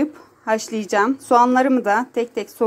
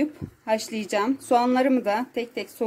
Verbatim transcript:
haşlayacağım. Soğanlarımı da tek tek soğuk